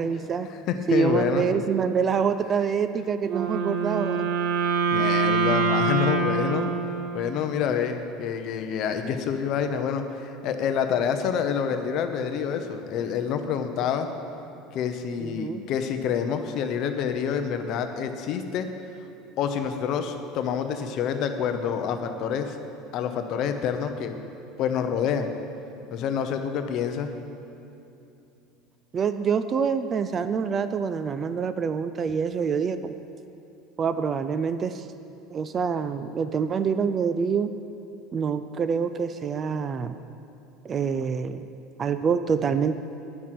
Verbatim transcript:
Revisar. Sí, yo mandé, bueno. Sí mandé la otra de ética que no me acordaba. Mierda, mano, bueno, bueno, mira, ve, que, que, que hay que subir vaina. Bueno, en, en la tarea sobre el libre albedrío, eso, él, él nos preguntaba que si, uh-huh. que si creemos si el libre albedrío en verdad existe o si nosotros tomamos decisiones de acuerdo a factores, a los factores externos que pues nos rodean. Entonces no sé tú qué piensas. Yo, yo estuve pensando un rato cuando me mandó la pregunta y eso, yo dije como, pues, probablemente o sea, el tema del libre albedrío no creo que sea eh, algo totalmente